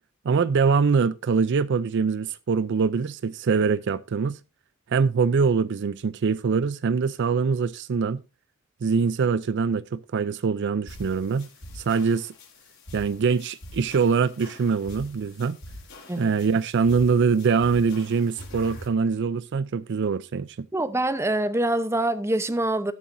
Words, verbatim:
Ama devamlı kalıcı yapabileceğimiz bir sporu bulabilirsek severek yaptığımız hem hobi olur bizim için keyif alırız hem de sağlığımız açısından zihinsel açıdan da çok faydası olacağını düşünüyorum ben. Sadece s- yani genç işi olarak düşünme bunu lütfen. Ee, Evet. yaşlandığında da devam edebileceğin bir spora kanalize olursan çok güzel olur senin için. Yo, ben e, biraz daha yaşımı aldım.